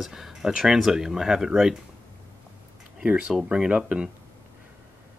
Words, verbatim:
uh, translating them. I have it right here, so we'll bring it up and